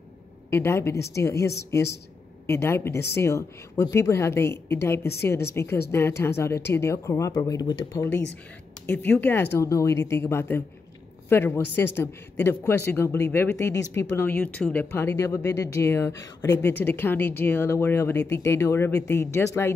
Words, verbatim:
indictment is still his his indictment is sealed. When people have their indictment sealed, it's because nine times out of ten they're cooperating with the police. If you guys don't know anything about the federal system, then of course you're gonna believe everything these people on YouTube that probably never been to jail or they've been to the county jail or whatever. They think they know everything, just like